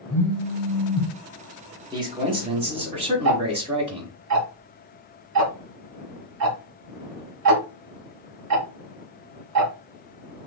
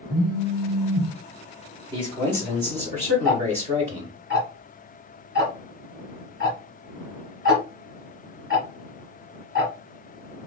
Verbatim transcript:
These coincidences are certainly very striking.